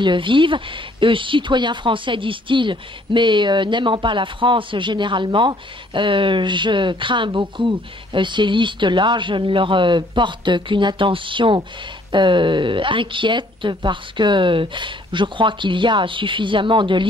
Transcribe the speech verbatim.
Ils vivent. Euh, citoyens français, disent-ils, mais euh, n'aimant pas la France généralement, euh, je crains beaucoup euh, ces listes-là. Je ne leur euh, porte qu'une attention euh, inquiète parce que je crois qu'il y a suffisamment de listes